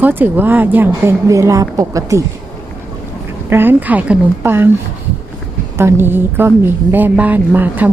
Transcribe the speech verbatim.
ก็ถือว่าอย่างเป็นเวลาปกติร้านขายขนมปังตอนนี้ก็มีแม่บ้านมาทำ